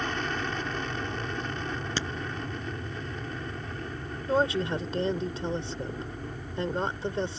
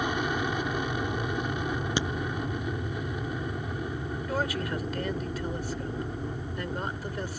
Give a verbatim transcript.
Georgie had a dandy telescope and got the vessel